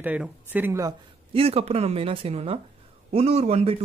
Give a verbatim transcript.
ஆகிடும். சரிங்களா? இதுக்கப்புறம் நம்ம என்ன செய்யணும்னா இன்னொரு ஒன் பை டூ